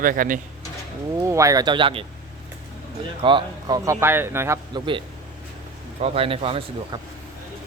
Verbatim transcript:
ไปคันนี้อู้ไวกว่าเจ้ายักษ์อีกขอขอเข้าไปหน่อยครับลูกพี่ขอไปในความไม่สะดวกครับ